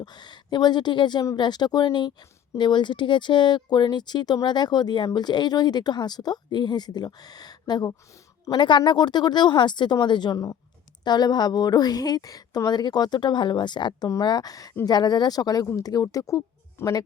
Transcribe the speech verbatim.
লাগতো। দিয়ে বলছে ঠিক আছে আমি ব্রাশটা করে নিই। দিয়ে বলছে ঠিক আছে করে নিচ্ছি, তোমরা দেখো। দিয়ে আমি বলছি এই রোহিত একটু হাসো তো। দিয়ে হেসে দিল। দেখো মানে কান্না করতে করতেও হাসছে তোমাদের জন্য। তাহলে ভাবো রোহিত তোমাদেরকে কতটা ভালোবাসে। আর তোমরা যারা যারা সকালে ঘুম থেকে উঠতে খুব মানে